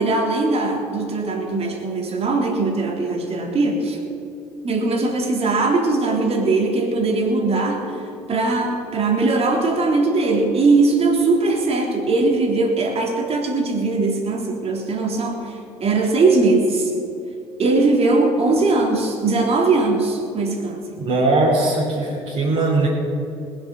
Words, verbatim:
além da, do tratamento médico convencional, né, quimioterapia e radioterapia, ele começou a pesquisar hábitos da vida dele que ele poderia mudar para melhorar o tratamento dele. E isso deu super certo. Ele viveu, a expectativa de vida desse câncer, para você ter noção, era seis meses. Ele viveu onze anos, dezenove anos com esse câncer. Nossa, que, que maneiro.